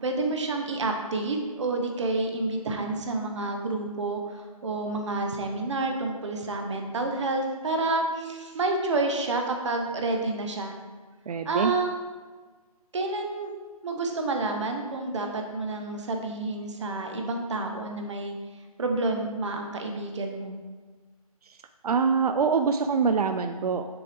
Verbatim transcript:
Puwede mo siyang i-update o di kaya'y imbitahan sa mga grupo o mga seminar tungkol sa mental health para may choice siya kapag ready na siya. Puwede. Ah, kailan mo gusto malaman kung dapat mo ng sabihin sa ibang tao na may problema ang kaibigan mo? Ah, oo gusto kong malaman po.